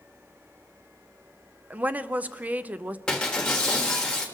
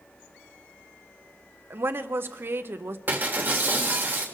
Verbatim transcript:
When it was created, was